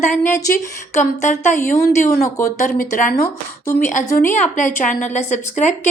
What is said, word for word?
धान्याची कमतरता येऊन देऊ नको. तर मित्रांनो, तुम्ही अजूनही आपल्या चॅनलला सबस्क्राईब